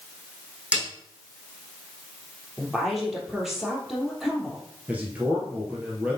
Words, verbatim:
Om beide de per sak de le kamo. As he tore it open and read